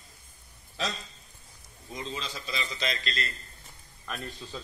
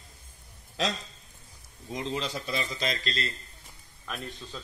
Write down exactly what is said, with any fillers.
हा गोड गोड असा पदार्थ तयार केले आणि सुसज्ज